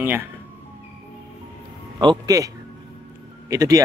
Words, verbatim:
Oke, itu dia.